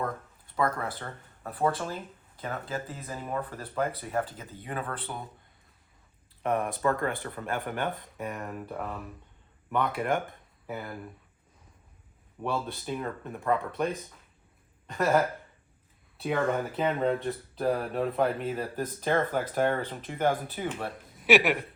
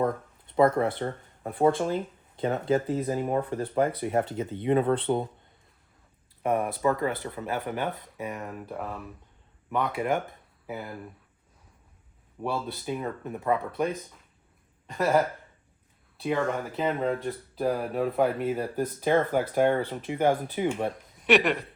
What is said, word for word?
spark arrestor. Unfortunately, cannot get these anymore for this bike, so you have to get the universal uh, spark arrestor from F M F and um, mock it up and weld the stinger in the proper place. T R behind the camera just uh, notified me that this TerraFlex tire is from two thousand two, but